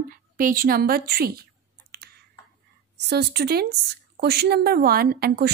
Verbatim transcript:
page number three. So students, question number one and question